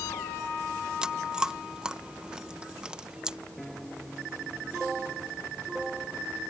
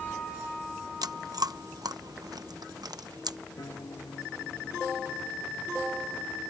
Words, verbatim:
(no speech)